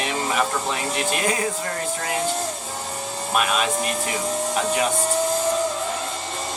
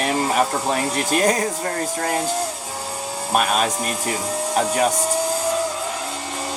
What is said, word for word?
After playing G T A is very strange. My eyes need to adjust.